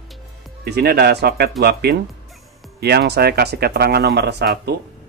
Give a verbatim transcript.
Di sini ada soket dua pin yang saya kasih keterangan nomor satu.